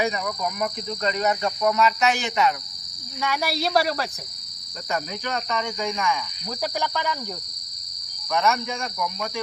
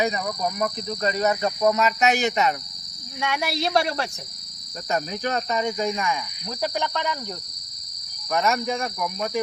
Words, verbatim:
હવે ગામમાં કીધું ઘણી વાર ગપ્પો મારતા આવીએ તાર. ના ના એ બરોબર છે. તો તમે જો અત્યારે જઈને આયા? હું તો પેલા પરામ ગયો હતો. પરામ જતા ગામમાં